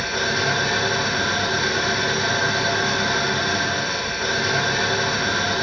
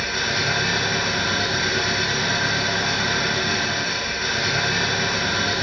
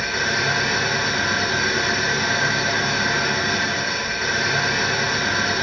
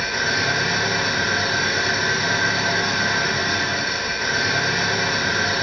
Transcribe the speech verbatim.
(no speech)